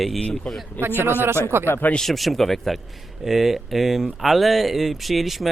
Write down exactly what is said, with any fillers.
I Pani Elonora Szymkowiak. Pani Szymkowiak, tak. Ale przyjęliśmy